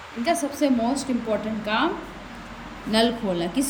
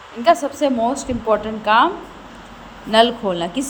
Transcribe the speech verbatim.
इनका सबसे most important काम नल खोलना। किसी